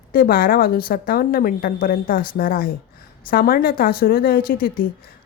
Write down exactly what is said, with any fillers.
ते बारा वाजून सत्तावन्न मिनिटांपर्यंत असणार आहे. सामान्यतः सूर्योदयाची तिथी